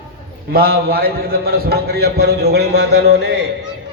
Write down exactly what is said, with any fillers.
માં વાય તમારા સુમંગરિયા પર જોગણી માતાનો ને